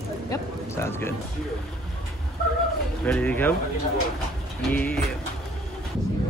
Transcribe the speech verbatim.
Yep. Sounds good. Ready to go? Yeah.